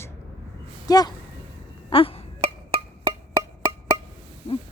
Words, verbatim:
Gel. Ah.